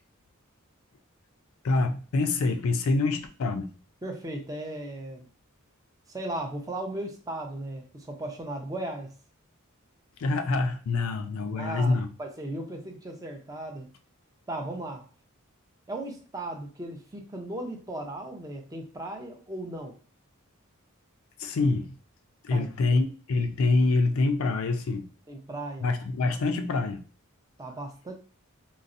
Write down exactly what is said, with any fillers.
Tá, pensei, pensei no estado. Perfeito. É, sei lá, vou falar o meu estado, né? Eu sou apaixonado. Goiás. Não, não, Goiás Ah, não. parceria, eu pensei que tinha acertado. Tá, vamos lá. É um estado que ele fica no litoral, né? Tem praia ou não? Sim, Tá, ele tem, ele tem, ele tem praia, sim. tem praia. Bast- Bastante praia. Tá bastante.